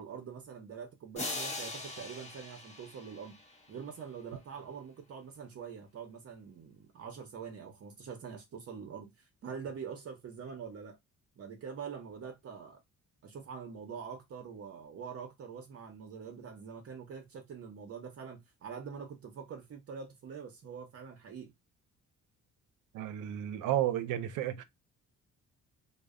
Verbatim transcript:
الارض مثلا دلقت كوبايه ميه هتاخد تقريبا ثانيه عشان توصل للقمر، غير مثلا لو دلقتها على القمر ممكن تقعد مثلا شويه، تقعد مثلا عشر ثواني او خمستاشر ثانيه عشان توصل للارض. فهل ده بيأثر في الزمن ولا لا؟ بعد كده بقى لما بدأت اشوف عن الموضوع اكتر و- واقرا اكتر واسمع عن النظريات بتاعت الزمكان وكده، اكتشفت ان الموضوع ده فعلا على قد ما انا كنت بفكر فيه بطريقه طفوليه بس هو فعلا حقيقي. ال- اه يعني ف...